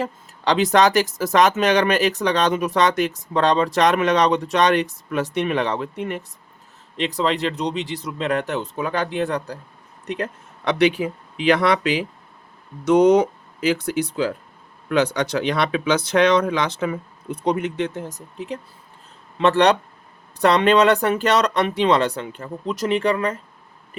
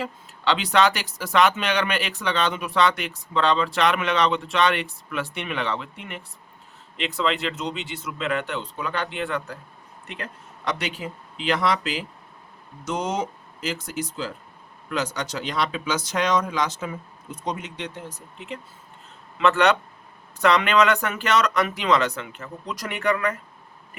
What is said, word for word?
अभी सात एक्स सात में अगर मैं एक्स लगा दूं तो सात एक्स बराबर चार में लगाओगे तो चार एक्स प्लस तीन में लगाओगे तीन एक्स। एक्स वाई जेड जो भी जिस रूप में रहता है उसको लगा दिया जाता है। ठीक है, अब देखिए यहाँ पे दो एक्स स्क्वायर प्लस, अच्छा यहाँ पे प्लस छः और है लास्ट में, उसको भी लिख देते हैं ऐसे। ठीक है, मतलब सामने वाला संख्या और अंतिम वाला संख्या को कुछ नहीं करना है।